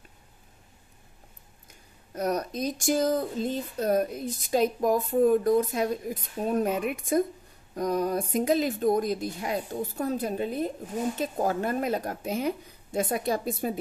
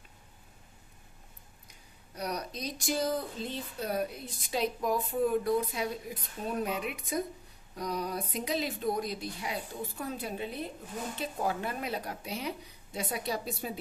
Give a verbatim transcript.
Uh, each uh, leaf, uh, each type of uh, doors have its own merits. Single leaf door यदि है तो उसको हम generally room के corner में लगाते हैं, जैसा कि आप इसमें